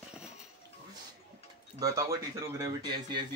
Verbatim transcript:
बताओ टीचर को ग्रेविटी ऐसी ऐसी